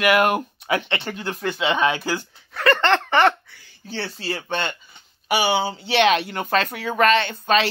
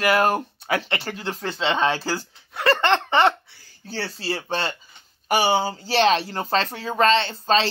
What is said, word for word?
No, I, I can't do the fist that high because you can't see it, but um, yeah, you know, fight for your right, fight.